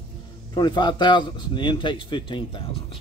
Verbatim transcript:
twenty-five thousandths, and the intake's fifteen thousandths.